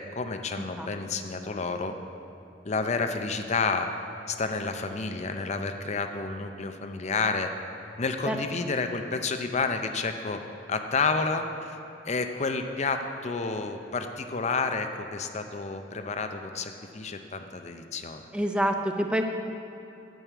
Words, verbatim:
come ci hanno ben insegnato loro, la vera felicità sta nella famiglia, nell'aver creato un nucleo familiare, nel Certo. condividere quel pezzo di pane che c'è, ecco, a tavola e quel piatto particolare, ecco, che è stato preparato con sacrificio e tanta dedizione. Esatto, che poi